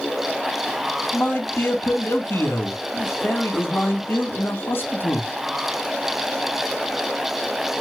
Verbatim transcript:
My dear Pinocchio, I found a blind girl in a hospital.